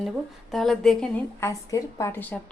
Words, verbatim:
নেব। তাহলে দেখে নিন আজকের পাটিসাপটা